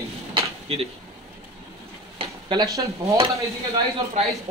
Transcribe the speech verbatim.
ये देखिए कलेक्शन बहुत अमेजिंग है गाइस और प्राइस